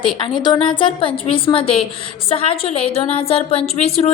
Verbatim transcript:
आणि दोन हजार पंचवीस मध्ये सहा जुलै दोन हजार पंचवीस रोजी